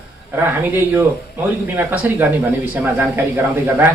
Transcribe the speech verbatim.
र हामीले यो मौलिक बिमा कसरी गर्ने भन्ने विषयमा जानकारी गराउँदै गर्दा